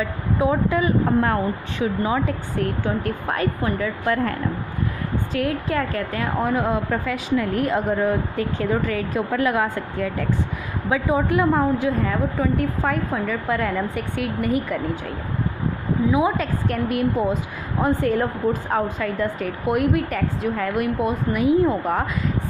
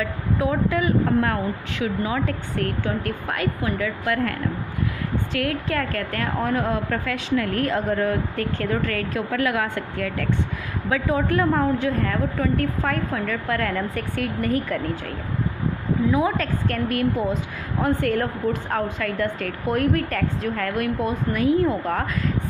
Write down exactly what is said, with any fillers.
The total amount should not exceed twenty-five hundred per annum. State क्या कहते हैं on professionally अगर देखें तो ट्रेड के ऊपर लगा सकती है टैक्स, बट टोटल अमाउंट जो है वो twenty five hundred per annum से एक्सीड नहीं करनी चाहिए। No tax can be impose on sale of goods outside the state. कोई भी टैक्स जो है वो इम्पोज नहीं होगा